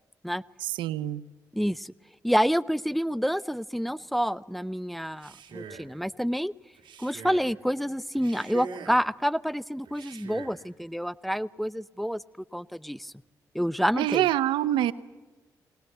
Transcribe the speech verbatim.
né. Sim. Isso. E aí eu percebi mudanças, assim, não só na minha rotina, Sure. mas também, como eu te falei, Sure. coisas assim, a eu aca Yeah. acaba aparecendo coisas boas, Sure. você entendeu? Eu atraio coisas boas por conta disso. Eu já É notei. real me